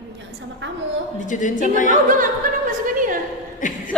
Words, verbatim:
sama kamu. Dijodohin sama yang mau dong, aku kan aku gak suka dia.